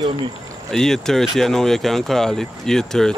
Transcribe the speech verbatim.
eight thirty, you know you can call it eight thirty.